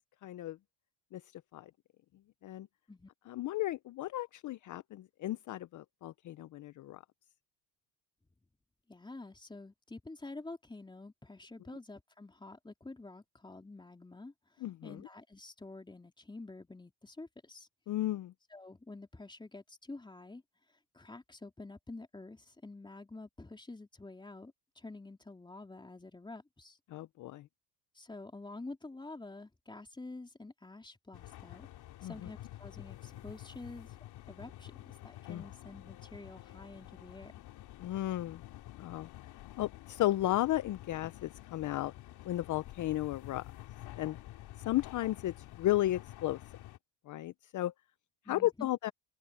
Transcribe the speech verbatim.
kind of mystified me. And Mhm. I I'm wondering what actually happens inside of a volcano when it erupts? Yeah, so deep inside a volcano, pressure Mhm. builds up from hot liquid rock called magma, and Mhm. that is stored in a chamber beneath the surface. Mm. So when the pressure gets too high, cracks open up in the earth and magma pushes its way out, turning into lava as it erupts. Oh boy. So, along with the lava, gases and ash blast out, Mhm. sometimes causing explosive eruptions that can Mm. send material high into the air. Mm. Oh. Oh, so lava and gases come out when the volcano erupts, and sometimes it's really explosive, right? So, how does Mhm. all that